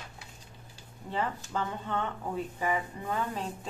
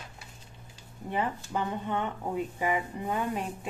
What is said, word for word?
Ya vamos a ubicar nuevamente